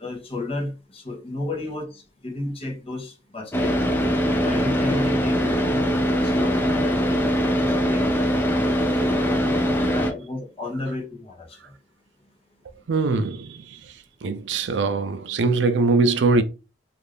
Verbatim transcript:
uh, shoulder. So nobody was didn't check those baskets. Everybody was taking stuff from the street, and it was on the way to Maharashtra. Hmm. It um, seems like a movie story.